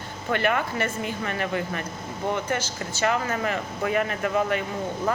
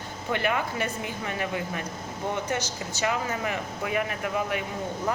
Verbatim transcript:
Поляк не зміг мене вигнати, бо теж кричав на мене, бо я не давала йому лайк.